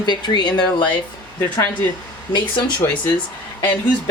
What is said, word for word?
victory in their life. They're trying to make some choices, and who's